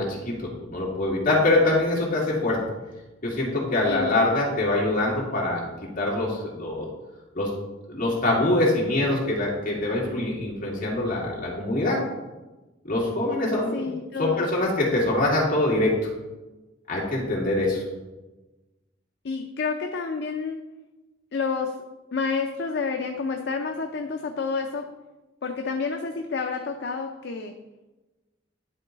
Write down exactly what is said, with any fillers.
chiquito, no lo puedo evitar, pero también eso te hace fuerte. Yo siento que a la larga te va ayudando para quitar los lo los los tabúes y miedos que la que te va influi influenciando la la comunidad. Los jóvenes son Sí, son tú personas que te zorrajan todo directo, hay que entender eso. y creo que también los maestros deberían como estar más atentos a todo eso, porque también no sé si te habrá tocado que